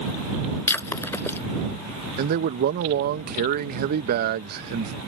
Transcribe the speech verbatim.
And they would run along carrying heavy bags and